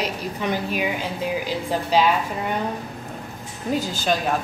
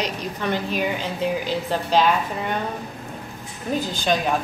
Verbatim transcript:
You come in here and there is a bathroom. Let me just show y'all.